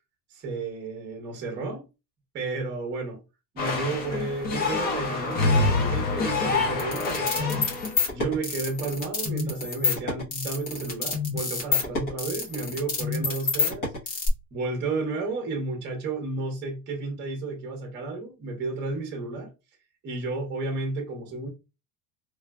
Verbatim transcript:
se nos cerró, pero bueno, mi amigo fue, yo me quedé pasmado mientras a mí me decían, dame tu celular, volteo para atrás otra vez, mi amigo corriendo a dos caras, volteo de nuevo y el muchacho no sé qué finta hizo de que iba a sacar algo, me pide otra vez mi celular y yo obviamente como soy muy